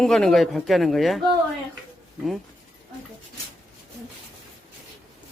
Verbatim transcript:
가는 거야? 밖에 하는 거야? 무거워요. 응?